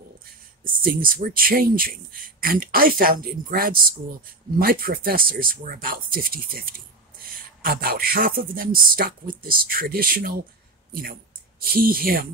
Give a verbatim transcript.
things were changing. And I found in grad school, my professors were about fifty fifty. About half of them stuck with this traditional, you know, he, him